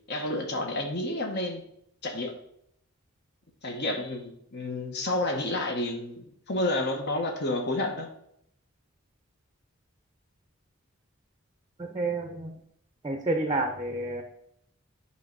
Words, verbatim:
Em có lựa chọn thì anh nghĩ em nên trải nghiệm. Trải nghiệm um, sau này nghĩ lại thì không bao giờ nó, nó là thừa hối hận đâu. Thế ngày xưa đi làm thì